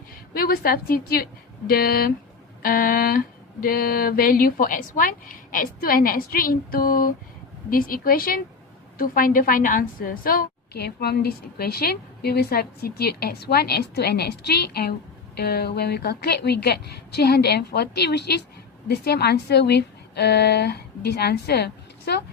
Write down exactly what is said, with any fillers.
we will substitute the uh, the value for x one, x two and x three into this equation to find the final answer. So okay, from this equation we will substitute x one, x two and x three, and uh, when we calculate we get three hundred forty, which is the same answer with uh, this answer. So